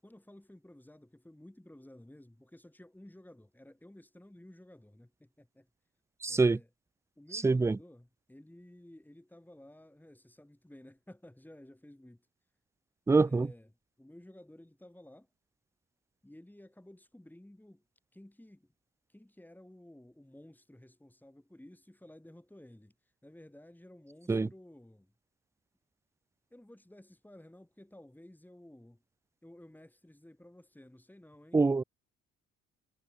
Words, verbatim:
Quando eu falo que foi improvisado, porque foi muito improvisado mesmo, porque só tinha um jogador. Era eu mestrando e um jogador, né? Sei, É, o meu sei bem. jogador, ele ele tava lá, é, você sabe muito bem, né? Já, já fez muito. Aham. É, o meu jogador, ele tava lá e ele acabou descobrindo quem que, quem que era o, o monstro responsável por isso e foi lá e derrotou ele. Na verdade, era um Sei. monstro. Eu não vou te dar esse spoiler, não, porque talvez eu, eu, eu mestre isso aí pra você. Não sei não, hein?